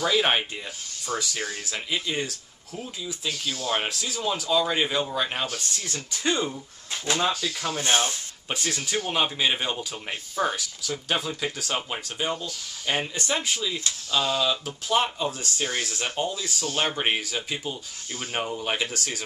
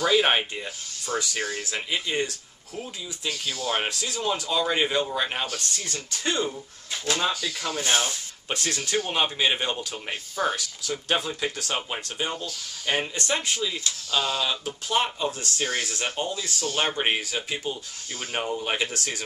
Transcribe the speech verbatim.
great idea for a series, and it is Who Do You Think You Are? Now, Season one's already available right now, but Season two will not be coming out, but Season two will not be made available till May first. So definitely pick this up when it's available. And essentially, uh, the plot of this series is that all these celebrities, uh, people you would know, like in this season,